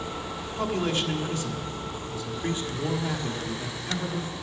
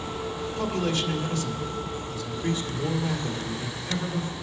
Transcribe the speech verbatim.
Population in Minnesota has increased more rapidly than ever before.